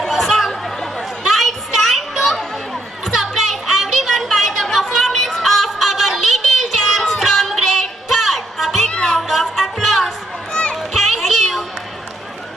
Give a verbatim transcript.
song. Now it's time to surprise everyone by the performance of our little gems from grade third. A big round of applause. Thank you.